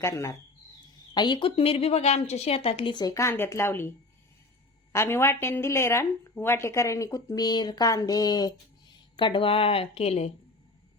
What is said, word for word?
करणार. आई कोथमीर बी बघा आमच्या शेतातलीच आहे, कांद्यात लावली. आम्ही वाट्याने दिलंय रान, वाटेकऱ्यांनी कोथमीर कांदे कडवाळ केले.